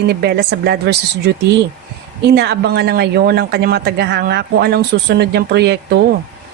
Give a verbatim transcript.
ni Bella sa Blood versus. Duty. Inaabangan na ngayon ng kanyang mga tagahanga kung anong susunod niyang proyekto.